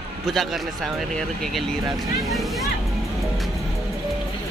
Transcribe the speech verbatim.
पूजा गर्ने सामग्रीहरू के के लिइरहेको छ।